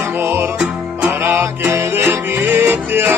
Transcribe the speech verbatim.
amor para que de mí te